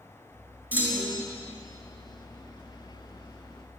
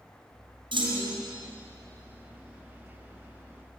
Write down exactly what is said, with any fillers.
(no speech)